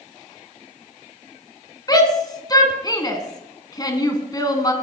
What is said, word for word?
Mister Penis, can you fill my